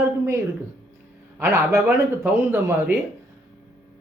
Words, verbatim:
எல்லாருக்குமே இருக்குது. ஆனால் அவனுக்கு தகுந்த மாதிரி